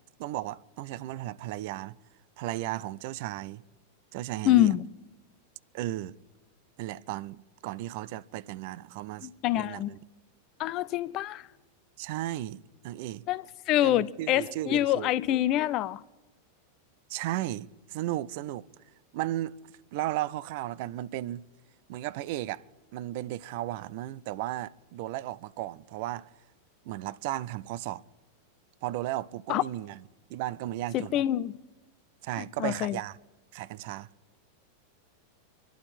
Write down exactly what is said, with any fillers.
ต้องบอกว่าต้องใช้คำว่าภรรยาภรรยาของเจ้าชายเจ้าชายแฮร์รี่เออนั่นแหละตอนก่อนที่เขาจะไปแต่งงานอ่ะเขามาแต่งงานอ้าวจริงป่ะใช่นางเอกเรื่องสูตร S U I T เนี่ยหรอใช่สนุกสนุกมันเล่าเล่าคร่าวๆแล้วกันมันเป็นเหมือนกับพระเอกอ่ะมันเป็นเด็กฮาวาร์ดมั้งแต่ว่าโดนไล่ออกมาก่อนเพราะว่าเหมือนรับจ้างทำข้อสอบพอโดนไล่ออกปุ๊บก็ไม่มีงานที่บ้านก็มายากจนใช่ก็ไปขายยาขายกัญชา